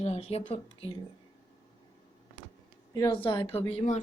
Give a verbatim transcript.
Yapıp geliyorum. Biraz daha yapabildim arkadaşlar.